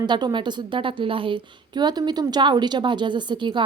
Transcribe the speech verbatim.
कांदा टोमॅटोसुद्धा टाकलेला आहे किंवा तुम्ही तुमच्या आवडीच्या भाज्या जसं की